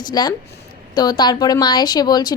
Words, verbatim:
বুঝলাম। তো তারপরে মা এসে বলছিল